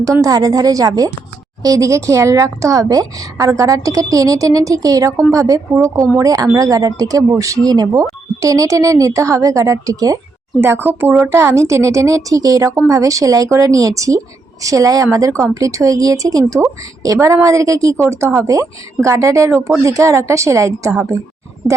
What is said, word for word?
একদম ধারে ধারে যাবে, এইদিকে খেয়াল রাখতে হবে। আর গার্ডারটিকে টেনে টেনে ঠিক এইরকমভাবে পুরো কোমরে আমরা গার্ডারটিকে বসিয়ে নেব। টেনে টেনে নিতে হবে গার্ডারটিকে। দেখো পুরোটা আমি টেনে টেনে ঠিক এইরকমভাবে সেলাই করে নিয়েছি। সেলাই আমাদের কমপ্লিট হয়ে গিয়েছে, কিন্তু এবার আমাদেরকে কি করতে হবে, গার্ডারের ওপর দিকে আর একটা সেলাই দিতে হবে।